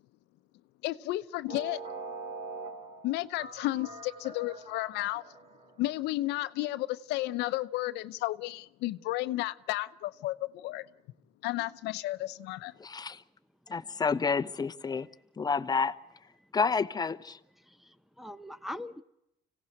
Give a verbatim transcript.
If we forget, make our tongue stick to the roof of our mouth. May we not be able to say another word until we, we bring that back before the Lord. And that's my share this morning. That's so good, Cece. Love that. Go ahead, Coach. Um, I'm